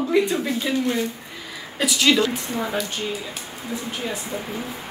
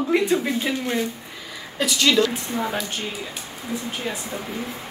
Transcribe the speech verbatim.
ugly to begin with. It's G. It's not a G. It's a G S W.